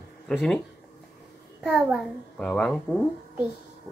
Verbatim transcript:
Terus ini? Bawang. Bawang putih.